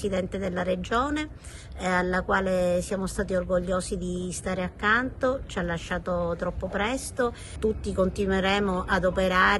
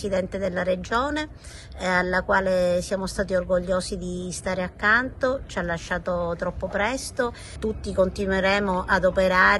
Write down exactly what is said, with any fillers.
Presidente della Regione, eh, alla quale siamo stati orgogliosi di stare accanto, ci ha lasciato troppo presto. Tutti continueremo ad operare